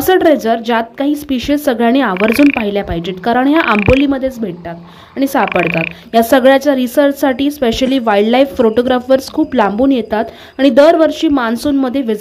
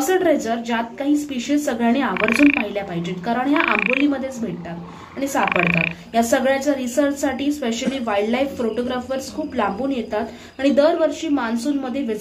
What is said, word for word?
ऑक्सिडायझर ज्यात काही स्पीशीज सगळ्यांनी आवर्जून पाहिल्या पाहिजेत, कारण ह्या आंबोलीमध्येच भेटतात आणि सापडतात। या सगळ्याच्या रिसर्चसाठी स्पेशली वाईल्ड लाईफ फोटोग्राफर्स खूप लांबून येतात आणि दरवर्षी मान्सूनमध्ये